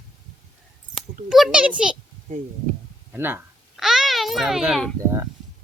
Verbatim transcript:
புட்டுக்குச்சு. என்ன? ஆ என்ன?